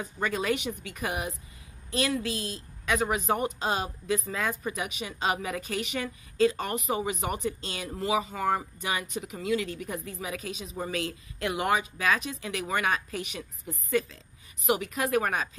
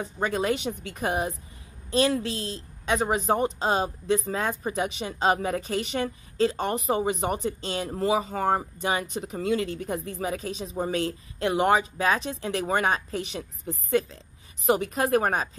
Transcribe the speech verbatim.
regulations because in the as a result of this mass production of medication, it also resulted in more harm done to the community because these medications were made in large batches and they were not patient specific. So because they were not